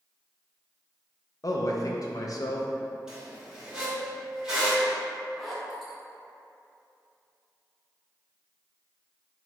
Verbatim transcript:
Oh, I think to myself